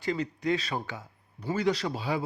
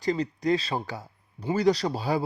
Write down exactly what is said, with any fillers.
সবচেয়ে মৃত্যুর সংখ্যা ভূমিধসে ভয়াবহ